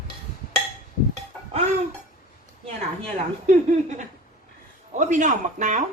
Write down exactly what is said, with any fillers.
อ้าวเฮียหนาเฮียหลังโอ้พี่น้องหมักหนาว